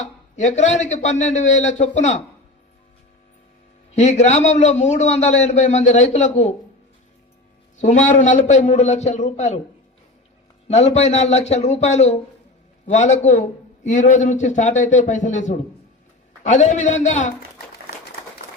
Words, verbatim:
ఎకరానికి పన్నెండు వేల చొప్పున ఈ గ్రామంలో మూడు వందల ఎనభై మంది రైతులకు సుమారు నలభై మూడు లక్షల రూపాయలు నలభై నాలుగు లక్షల రూపాయలు వాళ్లకు ఈ రోజు నుంచి స్టార్ట్ అయితే పైసలు వేసుడు. అదేవిధంగా